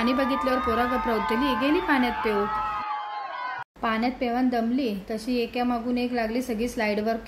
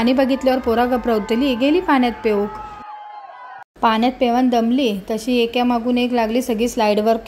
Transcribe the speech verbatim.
पाणी बघितल्यावर पोरा घबरावतली, गेली पाण्यात पेवूक. पाण्यात पेवन दमली तशी एका मागून एक लागली सगळी स्लाइडवर